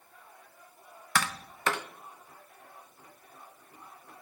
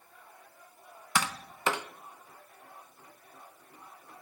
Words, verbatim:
(no speech)